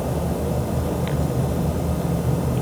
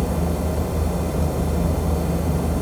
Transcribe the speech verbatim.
(no speech)